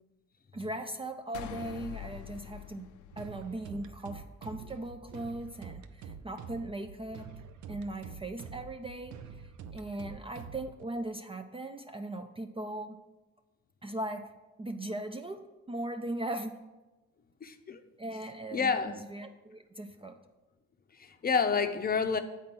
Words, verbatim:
dress up all day. I just have to, I don't know, be in comf- comfortable clothes and not put makeup in my face every day. And I think when this happens, I don't know, people, it's like be judging more than ever. And, and Yeah. it's very difficult. Yeah, like you're like